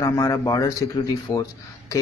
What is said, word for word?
हमारा border security force